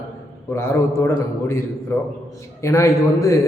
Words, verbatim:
ஒரு ஆர்வத்தோடு நாங்கள் ஓடி இருக்கிறோம். ஏன்னா இது வந்து